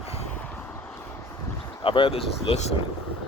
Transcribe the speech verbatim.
I'd rather just listen.